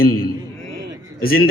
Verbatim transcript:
जिंदा